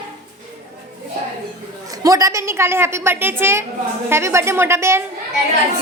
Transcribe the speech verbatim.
મોટા બેન ની કાલે હેપી બર્થડે છે. હેપી બર્થડે મોટા બેન.